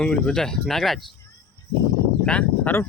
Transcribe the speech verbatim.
ડુંગળી બધા નાગરાજ હા સારું